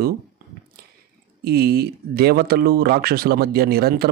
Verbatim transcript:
ఈ దేవతలు రాక్షసుల మధ్య నిరంతరం